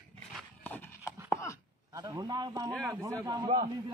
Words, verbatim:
Ah, ada.